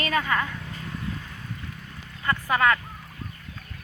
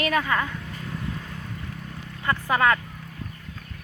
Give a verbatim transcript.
นี่นะคะผักสลัด